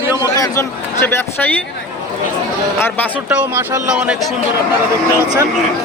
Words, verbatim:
মতো একজন সে ব্যবসায়ী। আর বাছুরটাও মাশাআল্লাহ অনেক সুন্দর, আপনারা দেখতে পাচ্ছেন।